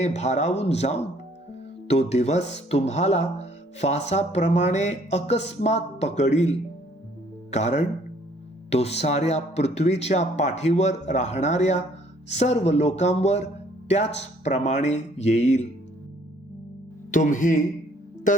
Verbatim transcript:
भारावून जाऊन तो दिवस तुम्हाला फासाप्रमाणे अकस्मात पकडील, कारण तो साऱ्या पृथ्वीच्या पाठीवर राहणाऱ्या सर्व लोकांवर त्याचप्रमाणे येईल. तुम्ही